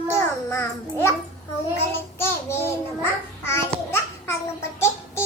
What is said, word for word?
உங்களுக்கு வேணுமா